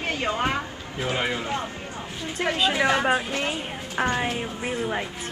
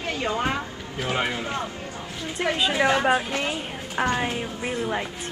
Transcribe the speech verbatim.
Want to know about me? I really like to